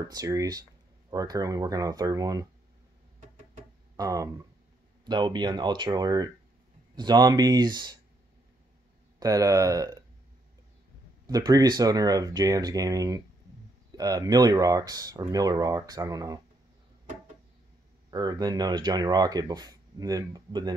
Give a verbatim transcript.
series, or currently working on a third one. Um, that will be on Ultra Alert. Zombies, that uh, the previous owner of J M's Gaming, uh, Millie Rocks, or Miller Rocks, I don't know, or then known as Johnny Rocket, bef then, but then